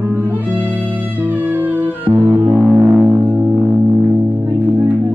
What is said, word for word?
(no speech)